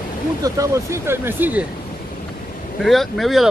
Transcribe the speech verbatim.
Junto esta bolsita y me sigue. Me voy a, me voy a la